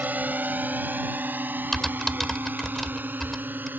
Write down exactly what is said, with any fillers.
(no speech)